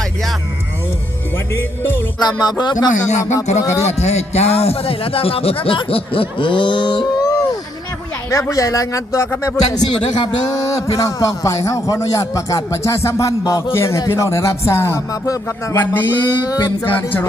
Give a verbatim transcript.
วันนี้ตู้ลำมาเพิ่มครับลำมาเพิ่มก็ได้แท้จ้าไม่ได้แล้วลำแล้วนะอันนี้แม่ผู้ใหญ่แม่ผู้ใหญ่รายงานตัวครับแม่ผู้ใหญ่จังสี่นะครับเด้อพี่น้องปองไปเฮ้าขออนุญาตประกาศประชาสัมพันธ์บอกเกียงให้พี่น้องได้รับทราบวันนี้เป็นการ